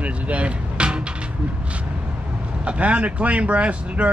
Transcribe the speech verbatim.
Today, a pound of clean brass to the dirt.